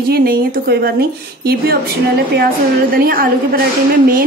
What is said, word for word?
ये नहीं है तो कोई बात नहीं, ये भी ऑप्शनल है। प्याज और धनिया आलू के पराठे में मेन